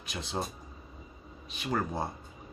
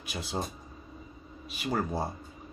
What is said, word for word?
지어서 힘을 모아